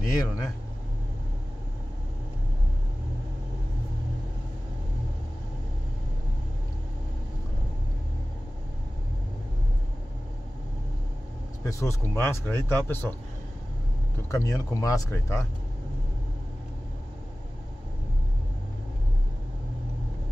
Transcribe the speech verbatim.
Dinheiro, né? As pessoas com máscara aí, tá, pessoal? Tudo caminhando com máscara aí, tá?